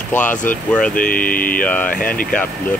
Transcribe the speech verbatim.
closet where the uh, handicap lift